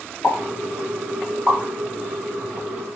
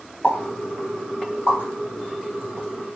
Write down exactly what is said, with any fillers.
(no speech)